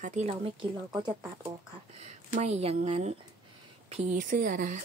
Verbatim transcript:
ค่ะที่เราไม่กินเราก็จะตัดออกค่ะไม่อย่างนั้นผีเสื้อนะ